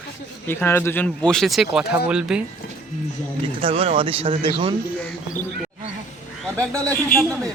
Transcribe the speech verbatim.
এখানে দুজন বসেছে, কথা বলবে। দেখতে থাকুন আমাদের সাথে, দেখুন।